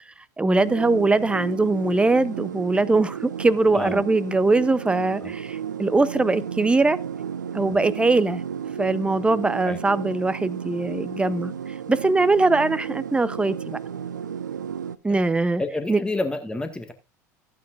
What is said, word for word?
ولادها وولادها عندهم ولاد، وولادهم كبروا آه. وقرّبوا يتجوّزوا، آه. فالأسرة بقت كبيرة أو بقت عيلة، فالموضوع بقى أيوه. صعب الواحد ي يتجمّع، بس بنعملها بقى أنا ح إحنا وأخواتي بقى. ن ال الريحة ن دي لمّا لمّا أنتِ بتع